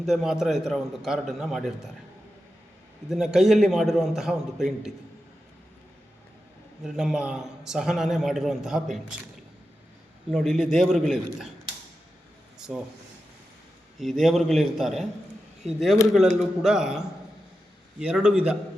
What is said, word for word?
ಮುಂದೆ ಮಾತ್ರ ಈ ಥರ ಒಂದು ಕಾರ್ಡನ್ನು ಮಾಡಿರ್ತಾರೆ. ಇದನ್ನು ಕೈಯಲ್ಲಿ ಮಾಡಿರುವಂತಹ ಒಂದು ಪೇಂಟ್ ಇದು. ಅಂದರೆ ನಮ್ಮ ಸಹನಾನೇ ಮಾಡಿರುವಂತಹ ಪೇಂಟ್ಸ್ ಇದೆಲ್ಲ. ನೋಡಿ, ಇಲ್ಲಿ ದೇವರುಗಳಿರುತ್ತೆ. ಸೊ ಈ ದೇವರುಗಳಿರ್ತಾರೆ. ಈ ದೇವರುಗಳಲ್ಲೂ ಕೂಡ ಎರಡು ವಿಧ.